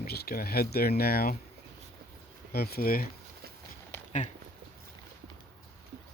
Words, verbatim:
I'm just gonna head there now. Hopefully. Eh.